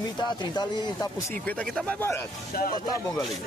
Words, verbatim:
Mita trinta ali tá por cinquenta, aqui tá mais barato. Tá, tá bom, galera.